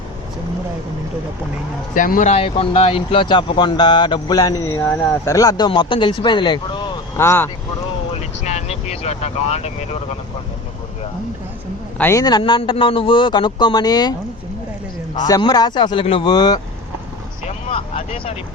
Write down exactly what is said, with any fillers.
చెమ్మురాయకొండ ఇంట్లో చెప్పకుండా డబ్బులు అని సరేలే అర్థం మొత్తం తెలిసిపోయిందిలే. అయింది నన్ను అంటున్నావు నువ్వు కనుక్కోమని. సెమ్ రాసావు అసలు నువ్వు.